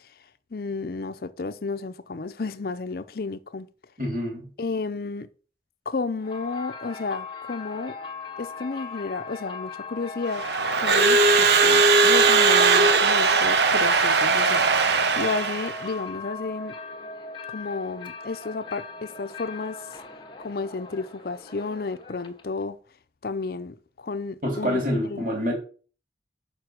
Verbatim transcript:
Mm, Nosotros nos enfocamos pues más en lo clínico. Ujú. Em, ¿Cómo, o sea, cómo es que me genera, o sea, mucha curiosidad, cómo el equipo diseñó como estos procesos? O sea, lo hace, digamos, hace como estos, apar- estas formas como de centrifugación o de pronto también con Pues, ¿cuál es un, el como el el- método?